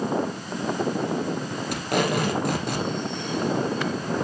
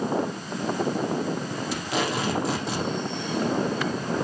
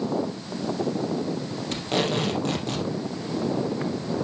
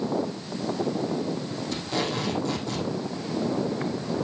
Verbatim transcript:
(no speech)